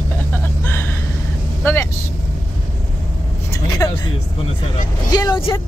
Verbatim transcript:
No wiesz. No nie każdy jest koneserem. Wielodzietny